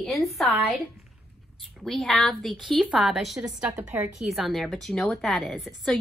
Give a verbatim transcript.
Inside, we have the key fob. I should have stuck a pair of keys on there, but you know what that is. So